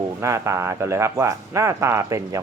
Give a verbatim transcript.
ดูหน้าตากันเลยครับว่าหน้าตาเป็นยัง